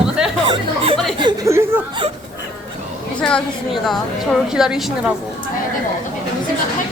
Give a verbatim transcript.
보세요. 아니 고생하셨습니다. 저를 기다리시느라고.